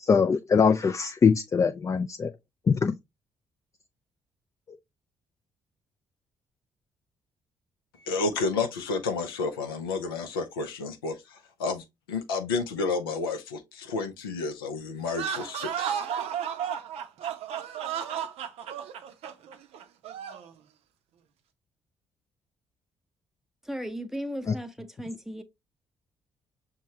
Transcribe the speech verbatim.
So it also speaks to that mindset. Yeah, okay, not to center myself, and I'm not going to answer questions, but I've I've been together with my wife for twenty years, and we've been married for six. Sorry, you've been with her for twenty years.